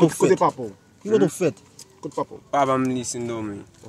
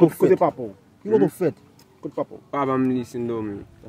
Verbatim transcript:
Kote papa. Ki kote fet? Kote papa. Papa m listen do mi.